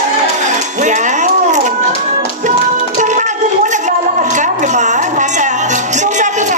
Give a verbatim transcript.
Yan. So, kaya natin mo, naglalakad ka, di ba? Nasa, so sabi nga,